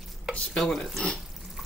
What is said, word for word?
Spilling it.